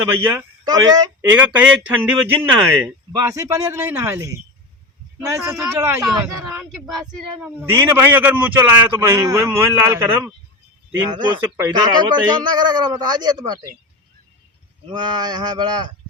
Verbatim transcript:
भैया एक कहे ठंडी में जिन नहाए बासी पानी तो नहीं नहा ले नहीं ससुर जड़ाई दिन भाई अगर मुँह चलाया तो भाई वही मोहन लाल करम तीन को से पैदा बता दिया तो बाटे वहाँ यहाँ बड़ा